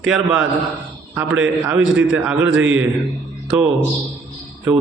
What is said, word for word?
ત્યારબાદ આપણે આવી જ રીતે આગળ જઈએ તો